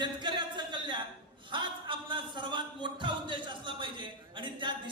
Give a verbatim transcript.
शेतकऱ्याचं कल्याण हाच आपला सर्वात मोठा उद्देश असला पाहिजे आणि त्या